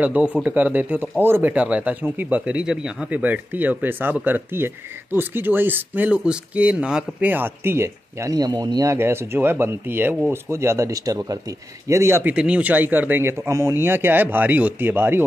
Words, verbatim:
दो फुट कर देते हो तो और बेटर रहता है, क्योंकि बकरी जब यहाँ पे बैठती है और पेशाब करती है तो उसकी जो है स्मेल उसके नाक पे आती है, यानी अमोनिया गैस जो है बनती है वो उसको ज़्यादा डिस्टर्ब करती है। यदि आप इतनी ऊंचाई कर देंगे तो अमोनिया क्या है, भारी होती है, भारी